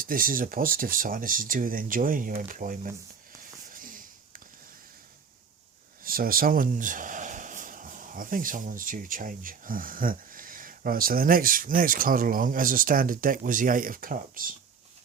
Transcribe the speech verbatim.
this is a positive sign. This is to do with enjoying your employment. So someone's, I think someone's due change. Right, so the next next card along as a standard deck was the Eight of Cups.